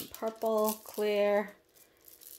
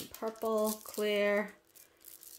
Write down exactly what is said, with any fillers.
purple, clear,